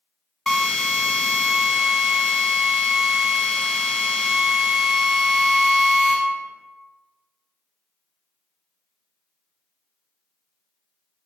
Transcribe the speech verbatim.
(no speech)